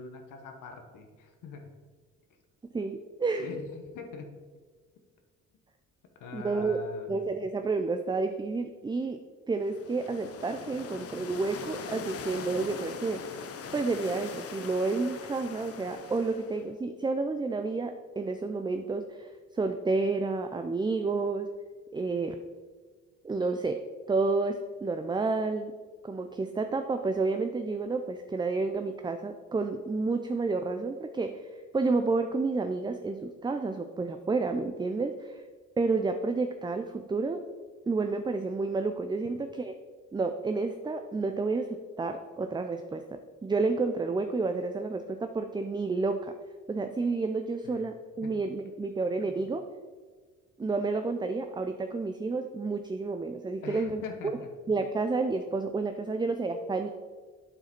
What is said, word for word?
una casa aparte. Sí. No, no sé, Ah, esa pregunta está difícil y tienes que aceptar que encontré el hueco así que debes de crecer. Pues sería eso, si no hay casa, o sea, o lo que te digo, si, si hablamos de una vida en estos momentos, soltera, amigos, eh, no sé, todo es normal, como que esta etapa, pues obviamente yo digo, no, pues que nadie venga a mi casa con mucha mayor razón, porque pues yo me puedo ver con mis amigas en sus casas o pues afuera, ¿me entiendes? Pero ya proyectada al futuro, igual me parece muy maluco. Yo siento que, no, en esta no te voy a aceptar otra respuesta. Yo le encontré el hueco y va a ser esa la respuesta porque ni loca. O sea, si viviendo yo sola, mi, mi, mi peor enemigo, no me lo contaría ahorita con mis hijos, muchísimo menos. Así que la encontré en la casa de mi esposo o en la casa, yo no sé, acá en